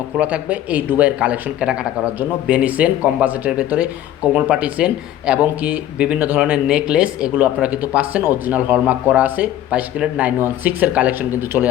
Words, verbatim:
খোলা থাকবে এই দুবাইয়ের কালেকশন কেনাকাটা করার জন্য। বেনি চেন কম বাজেটের ভেতরে, কোমল পাটি চেন এবং কি বিভিন্ন ধরনের নেকলেস এগুলো আপনারা কিন্তু পাচ্ছেন, অরিজিনাল হলমার্ক করা আছে। বাইশ ক্যারেট নাইন ওয়ান সিক্সের কালেকশন কিন্তু চলে